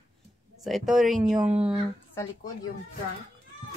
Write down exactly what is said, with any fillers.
So ito rin yung sa likod, yung trunk.